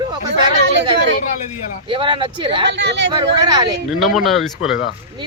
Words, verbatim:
ఎవరైనా వచ్చిరా? నిన్న మొన్న తీసుకోలేదా?